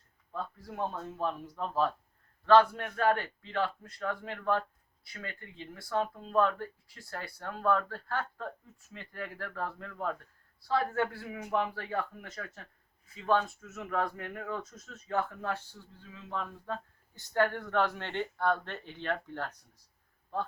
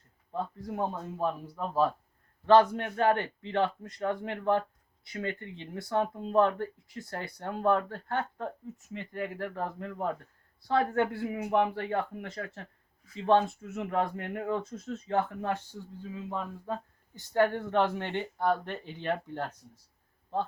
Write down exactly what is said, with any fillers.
Bak bizim ama ünvanımızda var. Razmerləri bir altmış razmer var. iki metr iyirmi santim vardı. iki səksən vardı. Hətta üç metrə qədər razmer vardı. Sadəcə bizim ünvanımıza yaxınlaşarkən divan üstünüzün razmerini ölçürsünüz. Yaxınlaşırsınız bizim ünvanımızdan. İstədiyiniz razmeri əldə edə bilərsiniz. Bax,